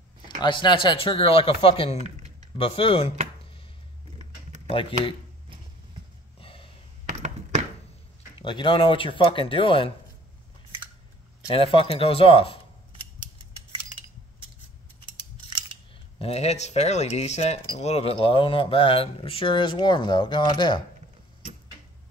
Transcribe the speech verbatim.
I snatch that trigger like a fucking buffoon. Like you... Like you don't know what you're fucking doing. And it fucking goes off. And it hits fairly decent. A little bit low, not bad. It sure is warm though. God damn.